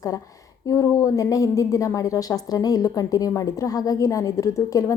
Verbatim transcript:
ನಮಸ್ಕಾರ. ಇವರು ನಿನ್ನೆ ಹಿಂದಿನ ದಿನ ಮಾಡಿರೋ ಶಾಸ್ತ್ರನೇ ಇಲ್ಲೂ ಕಂಟಿನ್ಯೂ ಮಾಡಿದರು. ಹಾಗಾಗಿ ನಾನು ಇದ್ರದ್ದು ಕೆಲವೊಂದು